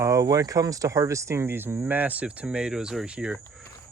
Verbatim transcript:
Uh, when it comes to harvesting these massive tomatoes over here,